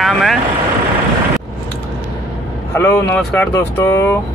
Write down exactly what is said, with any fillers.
नाम है। हेलो नमस्कार दोस्तों,